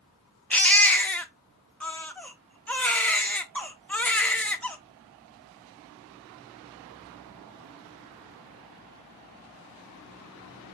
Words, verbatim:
(no speech)